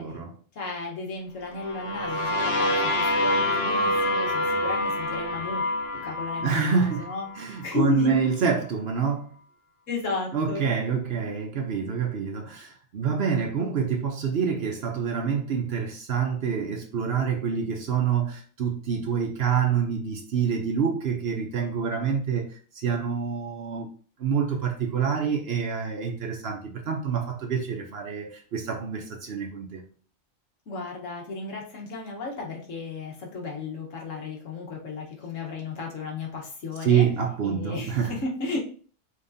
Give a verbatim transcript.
Loro. ceh, ad esempio l'anello al naso, benissimo, io son sicura che sentirei una mucca con l'anello al naso, no? Con il septum, no? Esatto. Okay, okay, capito, capito. Va bene, comunque ti posso dire che è stato veramente interessante esplorare quelli che sono tutti i tuoi canoni di stile e di look che ritengo veramente siano molto particolari e a e interessanti. Pertanto m'ha fatto piacere fare questa conversazione con te. Guarda, ti ringrazio anch'io a mia volta perché è stato bello parlare di comunque quella che, come avrai notato, è una mia passione Sì, e appunto.